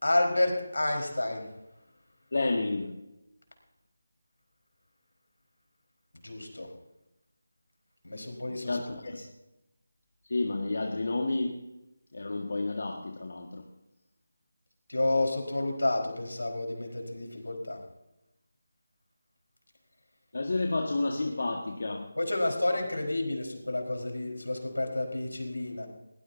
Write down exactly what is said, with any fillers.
Albert Einstein. Lenin. Giusto. Ho messo un po' di Certo che suspense. sì, ma negli altri nomi erano un po' inadatti, tra l'altro. Ti ho sottovalutato, pensavo di metterti in difficoltà. Adesso ne faccio una simpatica. Poi c'è una storia incredibile su quella cosa lì, sulla scoperta della penicillina.